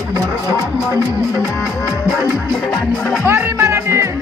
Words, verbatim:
Ori Marani